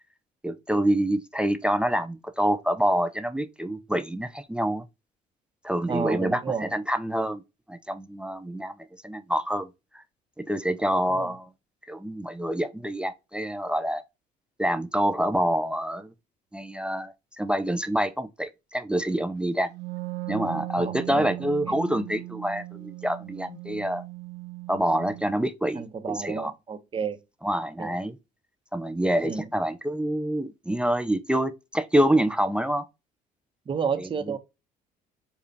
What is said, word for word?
Kiểu tôi thay cho nó làm cái tô phở bò cho nó biết kiểu vị nó khác nhau á. Thường thì vị Ừ, miền Bắc đúng nó sẽ rồi. thanh thanh hơn, mà trong uh, miền Nam này sẽ nó ngọt hơn. Thì tôi sẽ cho Ừ. kiểu mọi người dẫn đi ăn cái uh, gọi là làm tô phở bò ở ngay uh, sân bay, gần sân bay có một tiệm, chắc tôi sẽ dẫn mình đi ăn. Nếu mà ở Ok, tới tới bạn cứ hú ok. tôi tiếng tôi qua tôi chở mình đi ăn cái uh, phở bò đó cho nó biết vị Ăn phở vị bò Sài đúng Gòn. không? Ok. Đúng rồi Ok. đấy. Xong rồi về thì chắc Ừ. là bạn cứ nghỉ ngơi gì, chưa chắc chưa mới nhận phòng rồi đúng không? Đúng rồi, Thì chưa đâu.